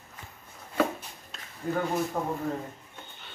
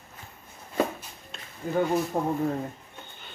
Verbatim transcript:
इधर कौन सा बोल रहे हैं?